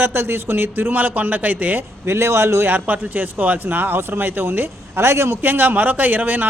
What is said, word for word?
జాగ్రత్తలు తీసుకుని తిరుమల కొండకైతే వెళ్ళే వాళ్ళు ఏర్పాట్లు చేసుకోవాల్సిన అవసరం అయితే ఉంది. అలాగే ముఖ్యంగా మరొక ఇరవై